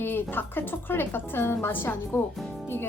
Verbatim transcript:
이 다크 초콜릿 같은 맛이 아니고 이게